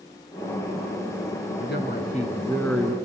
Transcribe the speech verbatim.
I got my feet very